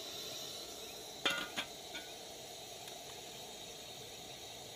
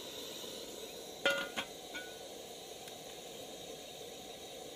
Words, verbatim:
(no speech)